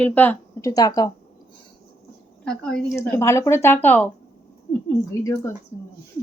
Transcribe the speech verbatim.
শিল্পা একটু তাকাও, তাকাও এদিকে, ভালো করে তাকাও, ভিডিও করছি।